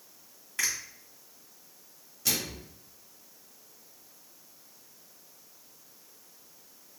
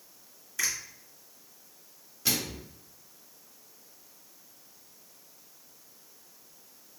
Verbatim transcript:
(no speech)